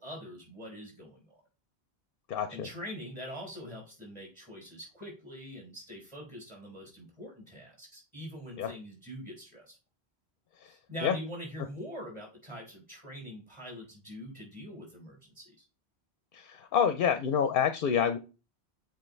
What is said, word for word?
others what is going on. And Gotcha. training that also helps them make choices quickly and stay focused on the most important tasks, even when Yeah. things do get stressful. Now, do Yeah. you want to hear more about the types of training pilots do to deal with emergencies? Oh, yeah. You know, actually, I